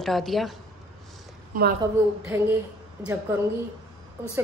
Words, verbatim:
हटा दिया। माँ का वो उठेंगे जब करूँगी उससे